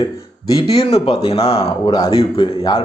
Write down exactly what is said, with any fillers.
திடீர்னு பார்த்தீங்கன்னா ஒரு அறிவிப்பு, யார்